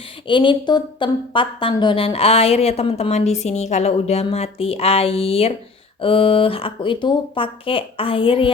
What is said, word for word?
Ini tuh tempat tandonan air ya teman-teman. Di sini kalau udah mati air, eh aku itu pakai air